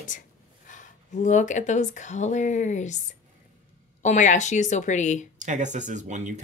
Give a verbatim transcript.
Look at those colors. Oh my gosh, she is so pretty. I guess this is one you can